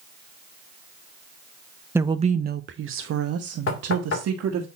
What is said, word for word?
There will be no peace for us until the secret of